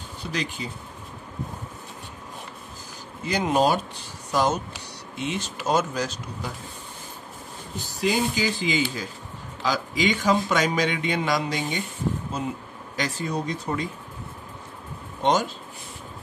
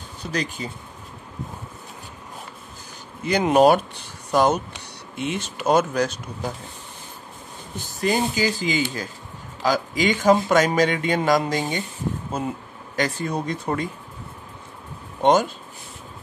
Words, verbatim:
सो देखिए ये north south east और वेस्ट होता है, तो सेम केस यही है। एक हम प्राइम मेरिडियन नाम देंगे, वो ऐसी होगी थोड़ी, और